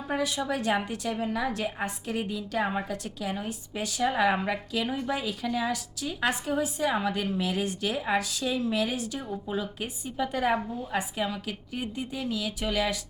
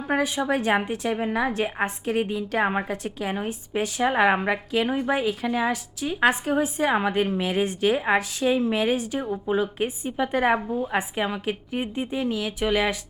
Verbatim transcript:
আপনারা সবাই জানতে চাইবেন না যে আজকের এই দিনটা আমার কাছে কেনই স্পেশাল আর আমরা কেনই বা এখানে আসছি। আজকে হয়েছে আমাদের ম্যারেজ ডে, আর সেই ম্যারেজ ডে উপলক্ষে সিফাতের আব্বু আজকে আমাকে ট্রিট দিতে নিয়ে চলে আসছে।